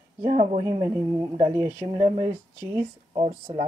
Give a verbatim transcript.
यहाँ वही मैंने डाली है शिमला मिर्च, चीज़ और सलाद